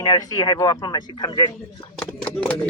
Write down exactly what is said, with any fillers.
ꯅꯔꯁꯤ ꯍꯥꯏꯕ ꯋꯥꯐꯝ ꯑꯁꯤ ꯊꯝꯖꯔꯤ